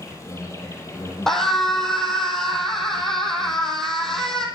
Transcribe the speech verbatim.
(no speech)